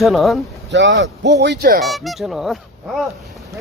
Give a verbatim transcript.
육천 원. 자, 보고 있자. 육천 원. 아.